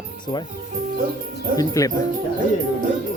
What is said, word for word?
สวยกินเกล็ด